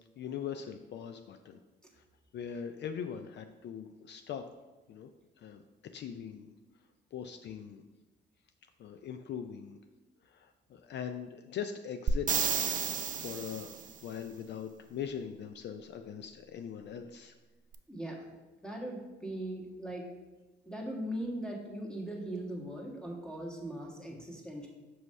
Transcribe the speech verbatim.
universal pause button where everyone had to stop, you know, um, achieving, posting, uh, improving, uh, and just exit for a while without measuring themselves against anyone else. Yeah, that would be like, that would mean that you either heal the world or cause mass existential